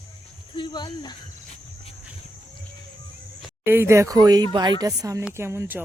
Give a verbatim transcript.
তুই বল না। এই দেখো এই বাড়িটার সামনে কেমন জল।